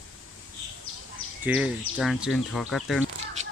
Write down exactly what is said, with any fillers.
Oke, cancin thua ka tên